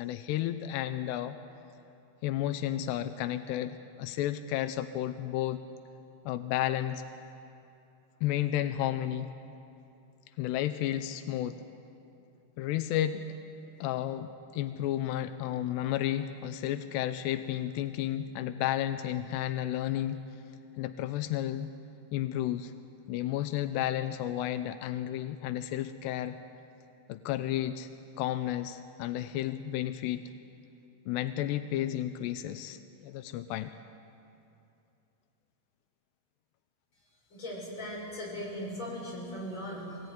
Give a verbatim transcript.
and health and uh, emotions are connected. Self care support both uh, balance, maintain harmony, and life feels smooth. Reset, uh, improve my, uh, memory, or self care, shaping thinking, and balance in hand uh, learning, and the professional improves. The emotional balance, avoid angry, and self care, courage, calmness, and a health benefit. Mentally, pace increases. Yeah, that's my point. Yes, that's a great information from your